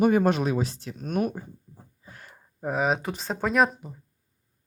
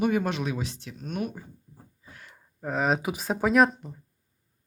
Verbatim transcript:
Нові можливості. Ну, е, тут все понятно.